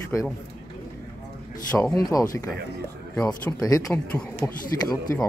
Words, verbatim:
Spelen. Sauhund Lausiger. Hör auf zum Betteln, du hast die gerade die Wand.